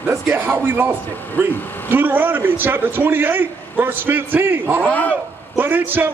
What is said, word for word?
Let's get how we lost it. Read. Deuteronomy chapter twenty-eight, verse fifteen. Uh-huh. But it shall